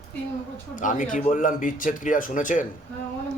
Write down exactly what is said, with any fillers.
আমি কি বললাম বিচ্ছেদ ক্রিয়া শুনেছেন?